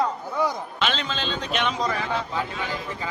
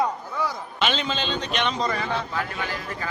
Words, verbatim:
பழனிமலையில இருந்து கிளம்புறோம். ஏன்னா பழனிமலையில இருந்து